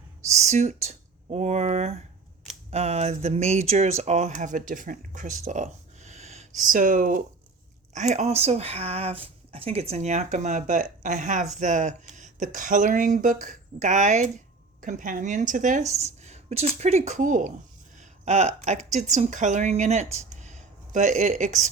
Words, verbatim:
suit or uh, the majors all have a different crystal. So I also have, I think it's in Yakima, but I have the the coloring book guide companion to this, which is pretty cool. Uh, I did some coloring in it, but it explains